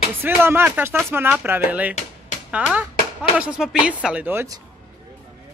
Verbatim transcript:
Jesi vidjela, Marta, šta smo napravili? A? Ono što smo pisali, dođi.